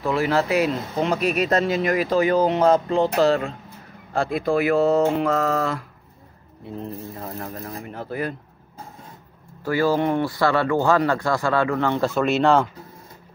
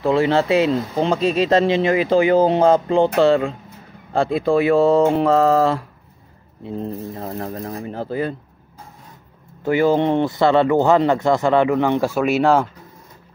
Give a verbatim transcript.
Tuloy natin. Kung makikita niyo ito yung uh, floater at ito yung uh, namin ato yun. Ito yung saraduhan, nagsasarado ng gasolina.